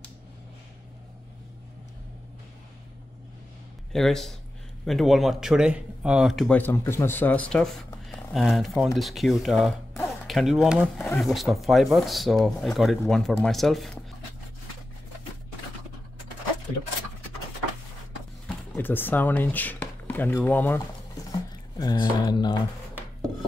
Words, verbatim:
Hey guys, went to Walmart today uh, to buy some Christmas uh, stuff and found this cute uh, candle warmer. It was for five bucks, so I got it one for myself. It's a seven inch candle warmer and uh,